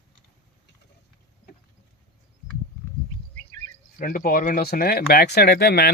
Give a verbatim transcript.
Front power Windows ఉన్నాయి. Back side అయితే man